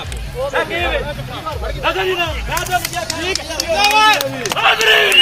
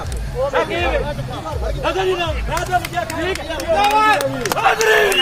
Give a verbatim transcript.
Sakit. Sakit.